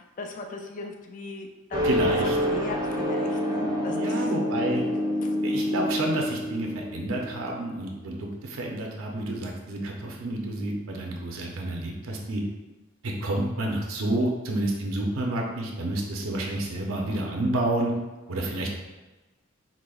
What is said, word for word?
dass man das irgendwie dann Vielleicht. erklärt vielleicht. Das Ja, ist wobei ich glaube schon, dass sich Dinge verändert haben und Produkte verändert haben, wie du sagst, diese Kartoffeln, wie du sie bei deinen Großeltern erlebt hast, die bekommt man so zumindest im Supermarkt nicht. Da müsstest du wahrscheinlich selber wieder anbauen oder vielleicht